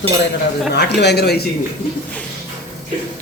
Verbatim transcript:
നാട്ടിൽ ഭയങ്കര പൈസ